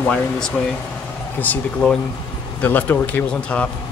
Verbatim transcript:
wiring this way. You can see the glowing, the leftover cables on top.